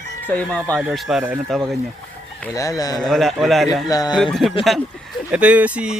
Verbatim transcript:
Sa iyo mga followers para, anong tawagan nyo? Wala lang. Wala, wala, wala lang. lang. Ito yung si